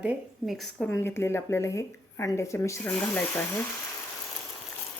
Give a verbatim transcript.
ते मिक्स करून घेतलेलं आपल्याला हे अंड्याचे मिश्रण घालायचं आहे.